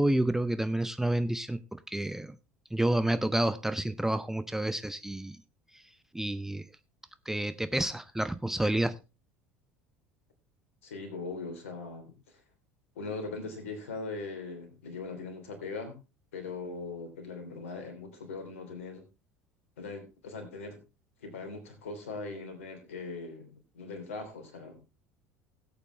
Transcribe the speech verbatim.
yo creo que también es una bendición porque yo me ha tocado estar sin trabajo muchas veces y, y te, te pesa la responsabilidad. Sí, pues, obvio, o sea, uno de repente se queja de, de que, bueno, tiene mucha pega, pero, pero claro, en verdad es mucho peor no tener, no tener, o sea, tener que pagar muchas cosas y no tener, eh, no tener trabajo, o sea,